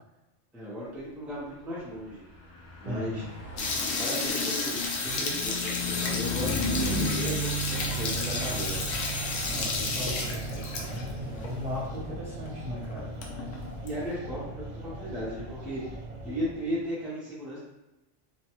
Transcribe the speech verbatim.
É, agora estou indo para um lugar muito mais longe. Mas. É um papo interessante, né, cara? E abre as portas para outras possibilidades, porque eu ia, eu ia ter aquela insegurança.